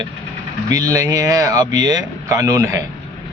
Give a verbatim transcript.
Bill नहीं है, अब ये कानून है।